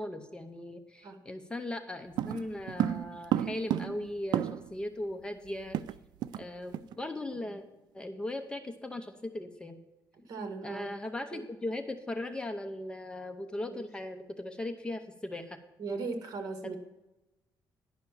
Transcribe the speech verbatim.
خالص يعني آه. انسان لا انسان حالم قوي، شخصيته هاديه. آه برضو الهوايه بتعكس طبعا شخصيه الانسان فعلا. آه هبعت لك فيديوهات تتفرجي على البطولات والح- اللي كنت بشارك فيها في السباحه. يا ريت خلاص.